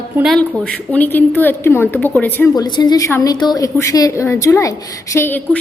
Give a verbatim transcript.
কুণাল ঘোষ উনি কিন্তু একটি মন্তব্য করেছেন, বলেছেন যে সামনে তো একুশে জুলাই, সেই একুশ